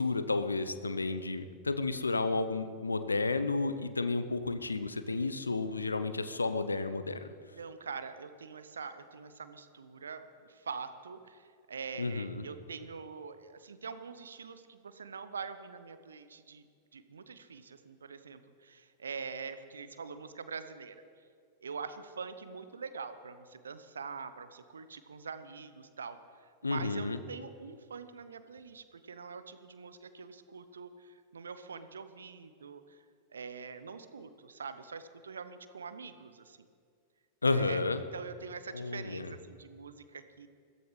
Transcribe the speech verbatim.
mistura, talvez, também, de tanto misturar algo moderno e também um pouco antigo. Você tem isso ou geralmente é só moderno, moderno? Não, cara, eu tenho essa, eu tenho essa mistura, fato. É, Uhum. eu tenho, assim, tem alguns estilos que você não vai ouvir na minha playlist de, de- muito difícil, assim, por exemplo, é, que eles falou música brasileira. Eu acho o funk muito legal pra você dançar, pra você curtir com os amigos, tal. Mas eu não tenho Uhum. um funk na minha playlist, porque não é o tipo de música que eu escuto no meu fone de ouvido. É, não escuto, sabe? Eu só escuto realmente com amigos, assim. É, Aham. então eu tenho essa diferença, Olha. assim, de música que